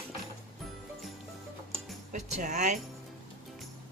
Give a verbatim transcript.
Почай.